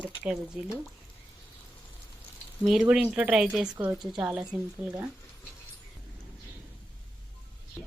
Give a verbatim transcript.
మిరపకాయ బజ్జీలు. మీరు కూడా ఇంట్లో ట్రై చేసుకోవచ్చు, చాలా సింపుల్గా.